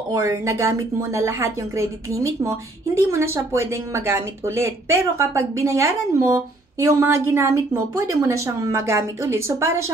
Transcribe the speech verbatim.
or nagamit mo na lahat yung credit limit mo, hindi mo na siya pwedeng magamit ulit. Pero kapag binayaran mo yung mga ginamit mo, pwede mo na siyang magamit ulit. So, para siya